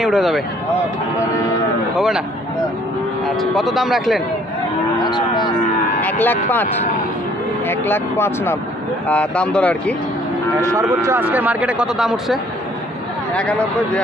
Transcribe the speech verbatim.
উঠে যাবে হবে না? আচ্ছা, কত দাম রাখলেন? এক লাখ পাঁচ এক লাখ পাঁচ নাম দাম দর আর কি। সর্বোচ্চ আজকের মার্কেটে কত দাম উঠছে? একানব্বই